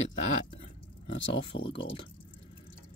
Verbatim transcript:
Look at that. That's all full of gold.